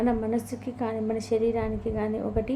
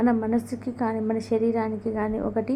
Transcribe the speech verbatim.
మన మనస్సుకి కానీ మన శరీరానికి కానీ ఒకటి